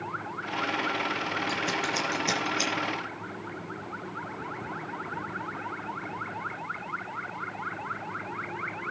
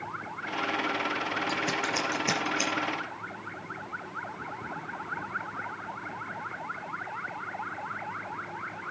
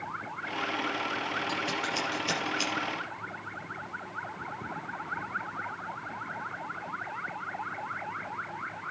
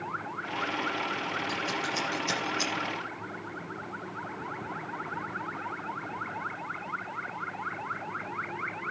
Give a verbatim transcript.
(no speech)